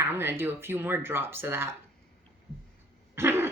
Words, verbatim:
I'm gonna do a few more drops of that.